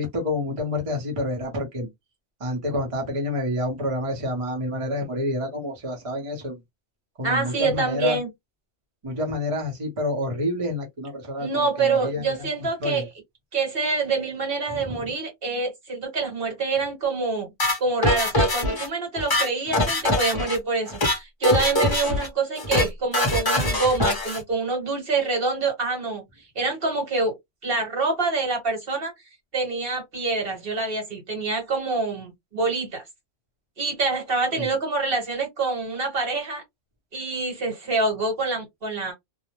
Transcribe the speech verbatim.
visto como muchas muertes así, pero era porque antes cuando estaba pequeño me veía un programa que se llamaba Mil Maneras de Morir y era como se basaba en eso, como Ah, sí, muchas yo maneras, también. muchas maneras así, pero horribles en las que una persona como No, que pero moría yo en esas siento historias. que, que ese de mil maneras de morir, eh, siento que las muertes eran como, como raras. O sea, cuando tú menos te lo creías, te podías morir por eso. Yo también me vi unas cosas que como con unas gomas, como con unos dulces redondos. Ah, no. Eran como que la ropa de la persona tenía piedras, yo la vi así, tenía como bolitas. Y te, estaba Sí. teniendo como relaciones con una pareja y se, se ahogó con la, con la